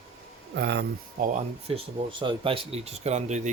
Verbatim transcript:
um, oh, un, first of all, so basically just got to undo the